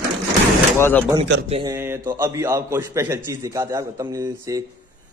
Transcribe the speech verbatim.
दरवाजा बंद करते हैं। तो अभी आपको स्पेशल चीज दिखाते हैं, आपको थंबनेल से